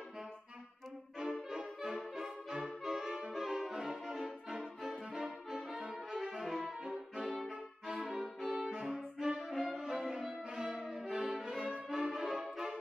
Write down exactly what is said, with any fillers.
(no speech)